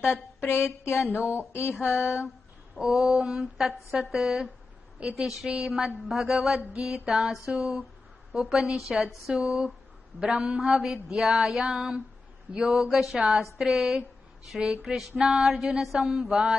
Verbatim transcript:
तत्प्रेत्य no इह। ओम तत्सत् इति श्रीमद्भगवद्गीतासु उपनिषत्सु ब्रह्मविद्यायां योगशास्त्रे श्रीकृष्णार्जुनसंवादे